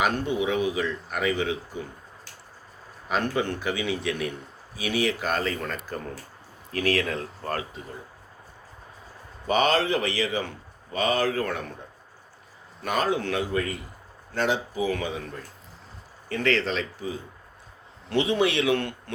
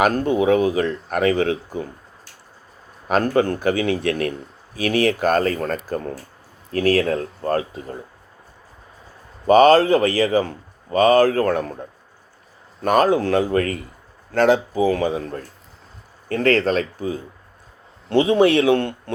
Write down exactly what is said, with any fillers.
அன்பு உறவுகள் அனைவருக்கும் அன்பன் கவிஞனின் இனிய காலை வணக்கமும் இனிய நல் வாழ்த்துகளும். வாழ்க வையகம், வாழ்க வளமுடன், நாளும் நல்வழி நடப்போம் அதன் வழி. இன்றைய தலைப்பு, முதுமையிலும்